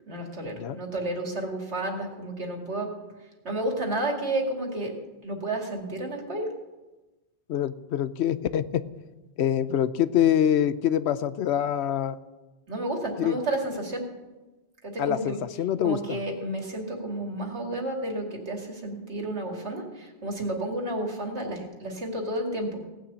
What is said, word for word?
no los tolero. ¿Ya? No tolero usar bufandas, como que no puedo, no me gusta nada que como que lo pueda sentir en el cuello. Pero, pero qué, eh, pero qué te, qué te pasa, te da, No me gusta, no me gusta la sensación. ¿Cachai? a la Como que, sensación no te como gusta. que me siento como más ahogada de lo que te hace sentir una bufanda. Como si me pongo una bufanda, la, la siento todo el tiempo.